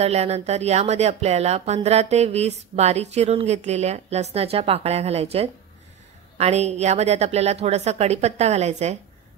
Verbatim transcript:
झाल्यानंतर यामध्ये आपल्याला पंधरा ते वीस बारीक चिरून घेतलेल्या लसणाच्या पाकळ्या घालायच्या आहेत आणि यामध्ये आता आपल्याला थोडासा कढीपत्ता घालायचा आहे